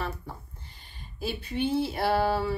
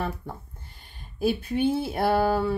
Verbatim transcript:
maintenant. Et puis, euh,